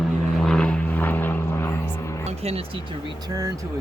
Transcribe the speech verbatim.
Tendency to return to